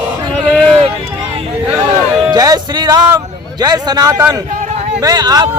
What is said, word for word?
जय श्री राम, जय सनातन। मैं आप